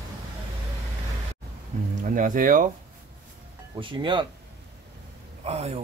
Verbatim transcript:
음, 안녕하세요. 보시면 아유